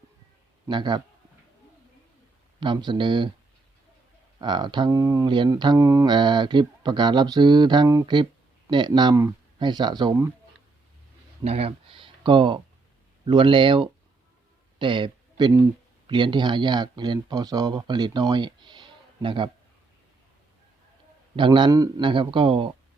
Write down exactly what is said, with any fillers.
นะครับนำเสนออ่าทั้งเหรียญทั้งเอ่อคลิปประกาศรับซื้อทั้งคลิปแนะนำให้สะสมนะครับก็ล้วนแล้วแต่เป็นเหรียญที่หายากเหรียญพศผลิตน้อยนะครับดังนั้นนะครับก็